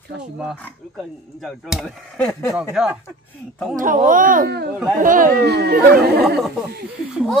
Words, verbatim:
干什么？跟找这照片，通路来了。